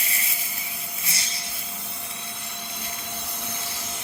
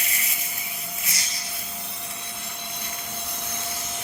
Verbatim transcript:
(no speech)